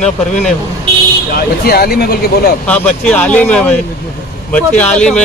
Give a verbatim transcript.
परवीन है वो बच्ची आली में बोल के बोला। हाँ बच्ची आली में भाई, बच्ची आली में